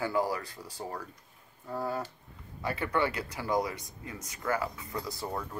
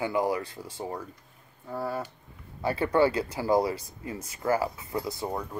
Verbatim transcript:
ten dollars for the sword. Uh, I could probably get ten dollars in scrap for the sword, which